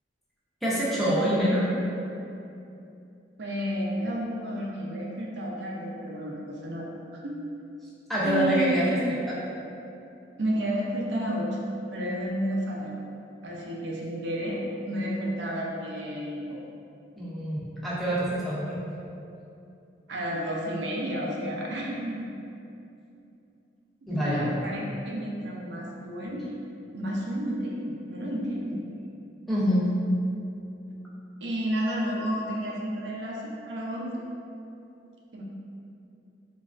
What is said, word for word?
कैसे चौल लेना? Eh, è un po' amico, è più tardi per una cosa, no? ¿A qué hora te querías Eh, despertar? me quedé despertar a las ocho, pero he dormido fatal. Así que sin querer me he despertado a las diez y poco. Mm, ¿a qué hora te fuiste a dormir? A las doce y media, o sea. Vaya. Parece que mientras más duerme, más sueño tengo. No lo entiendo. Ujú. Y nada, luego tenía cita de clase a las once.